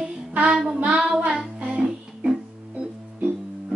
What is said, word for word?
I'm on my way.